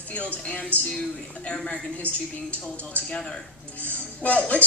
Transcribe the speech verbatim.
field and to American history being told altogether? Well, let's